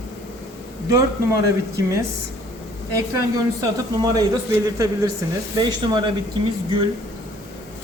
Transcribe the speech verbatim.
dört numara bitkimiz. Ekran görüntüsü atıp numarayı da belirtebilirsiniz. beş numara bitkimiz gül.